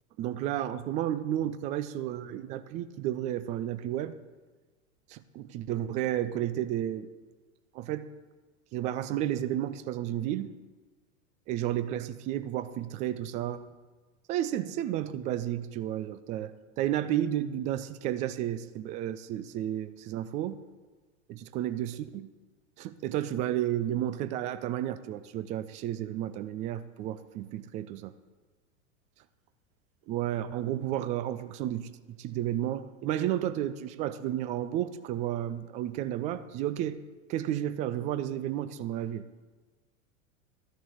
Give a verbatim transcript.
Donc là, en ce moment, nous, on travaille sur euh, une appli qui devrait, enfin, une appli web qui devrait connecter des, en fait, qui va rassembler les événements qui se passent dans une ville et genre les classifier, pouvoir filtrer tout ça. Ça, c'est c'est un truc basique, tu vois. Genre, t'as, t'as une A P I de- d'un site qui a déjà ces, ces, euh, ces- ces- ces infos et tu te connectes dessus. Et toi, tu vas les, les montrer ta- à ta manière, tu vois. Tu vas, tu vas afficher les événements à ta manière, pouvoir fil- filtrer tout ça. Ouais, en gros, pouvoir, euh, en fonction du, ty- du type d'événement. Imaginons, toi, te- tu, je sais pas, tu veux venir à Hambourg, tu prévois un un week-end là-bas. Tu dis, OK, qu'est-ce que je vais faire? Je vais voir les événements qui sont dans la ville.